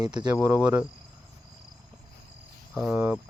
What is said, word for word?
त्याच्याबरोबर